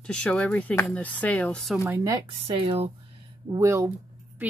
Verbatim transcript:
to show everything in this sale. So my next sale will